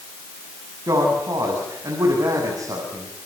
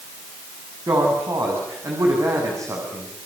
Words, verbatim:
John paused and would have added something,